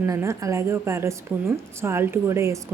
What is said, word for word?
అలాగే ఒక అర స్పూను సాల్ట్ కూడా వేసుకుంటాను.